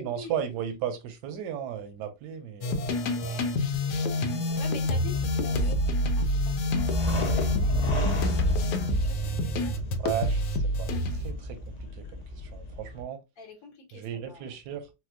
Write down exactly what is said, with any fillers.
En soi, il voyait pas ce que je faisais, hein. Il m'appelait, mais... Ouais, mais t'as vu ce que tu veux. Ouais, c'est pas très très compliqué comme question. Franchement, elle est compliquée, je vais y réfléchir.